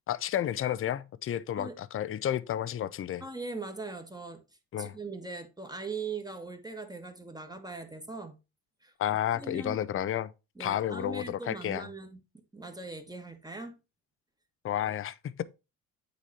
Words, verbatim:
아, 시간 괜찮으세요? 어, 뒤에 또 막 아, 아까 일정 있다고 하신 것 같은데. 아, 예, 맞아요. 저 네. 지금 이제 또 아이가 올 때가 돼가지고 나가봐야 돼서, 아, 그 이거는 그러면, 그러면 네, 다음에 다음에 물어보도록 또 할게요. 만나면 마저 얘기할까요? 좋아요.